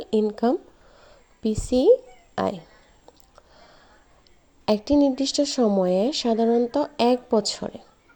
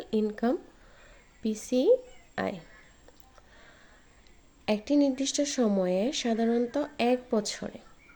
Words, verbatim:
income PCI একটি নির্দিষ্ট সময়ে সাধারণত এক বছরে